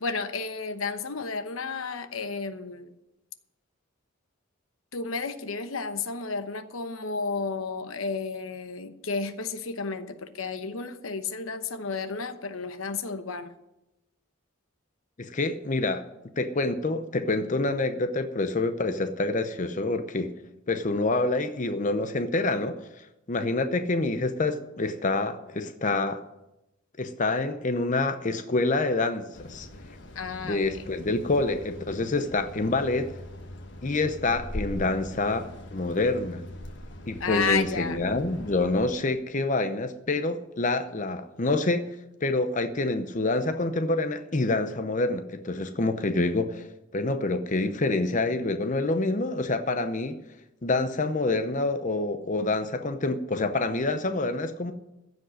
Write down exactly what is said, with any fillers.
Bueno, eh, danza moderna, em, tú me describes la danza moderna como eh, ¿qué específicamente? Porque hay algunos que dicen danza moderna, pero no es danza urbana. Es que, mira, te cuento, te cuento una anécdota y por eso me parece hasta gracioso porque pues uno habla y, y uno no se entera, ¿no? Imagínate que mi hija está, está, está, está en, en una escuela de danzas Ah, ok. después del cole, entonces está en ballet y está en danza moderna. Y pues le Ah, ya. enseñan, yo no sé qué vainas, pero la, la, no sé, pero ahí tienen su danza contemporánea y danza moderna. Entonces como que yo digo, bueno, pero ¿qué diferencia hay? Luego no es lo mismo. O sea, para mí danza moderna o, o danza contemporánea, o sea, para mí danza moderna es como